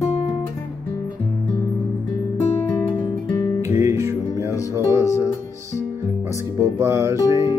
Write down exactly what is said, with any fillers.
Queixo minhas rosas, mas que bobagem.